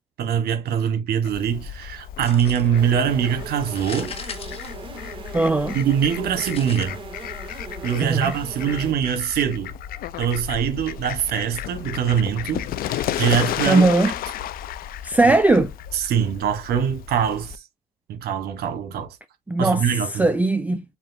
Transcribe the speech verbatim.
para as Olimpíadas ali. A minha melhor amiga casou Aham. de domingo para segunda. E eu viajava na segunda de manhã cedo. Então eu saí do, da festa, do casamento, direto para Aham. Sério? Sim, nossa, foi um caos. Um caos, um caos, um caos. Mas foi bem legal Nossa, também. e,